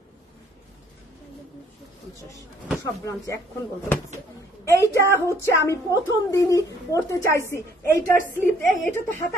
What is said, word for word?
সব ব্রাঞ্চ এখন বলতে হচ্ছে এইটা হচ্ছে আমি প্রথম দিনই পড়তে চাইছি এইটার স্লিপ, এটা তো হাতে